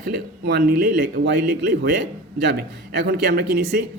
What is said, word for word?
তাহলে ওয়ান নিলেই ওয়াই লিখলেই হয়ে যাবে। এখন কি আমরা কি নিছি